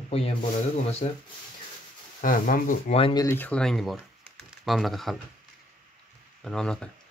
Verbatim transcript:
qo'ygan bo'ladi. Bo'lmasa ha, mana bu wine belli ikki xil rangi bor. Mana bunaqa xil. Mana bunaqa.